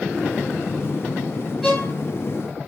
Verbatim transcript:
(no speech)